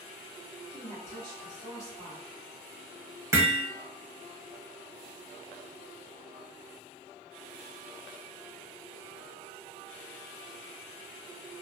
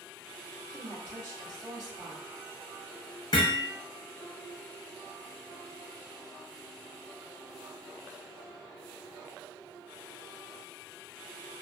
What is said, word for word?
You might touch a sore spot.